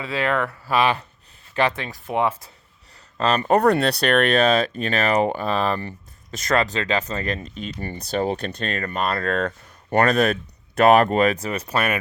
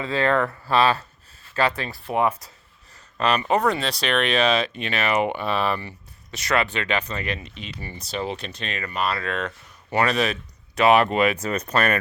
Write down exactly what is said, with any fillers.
there, uh, got things fluffed. Um, over in this area, you know, um, the shrubs are definitely getting eaten, so we'll continue to monitor. One of the dogwoods that was planted